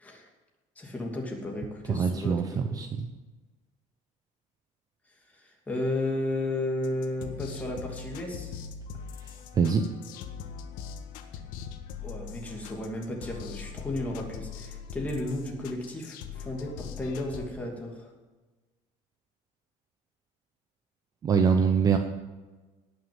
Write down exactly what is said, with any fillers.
Ça fait longtemps que j'ai pas réécouté ce T'aurais son dû en faire album. aussi. Euh, on passe sur la partie U S. Vas-y. Oh, mec, je saurais même pas te dire, je suis trop nul en rap U S. Quel est le nom du collectif fondé par Tyler, the Creator? Bon, il a un nom de merde.